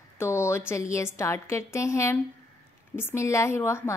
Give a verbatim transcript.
तो चलिए स्टार्ट करते हैं। बिस्मिल्लाहिर्रहमानिर्रहीम।